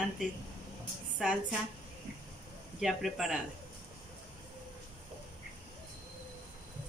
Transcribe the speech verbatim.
salsa ya preparada.